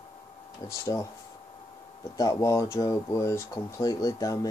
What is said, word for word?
and stuff, but that wardrobe was completely damaged.